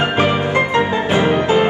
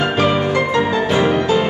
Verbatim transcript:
(no speech)